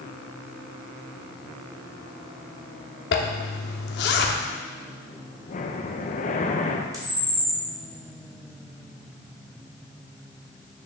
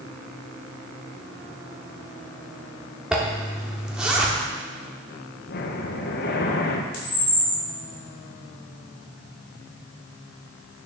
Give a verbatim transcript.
(no speech)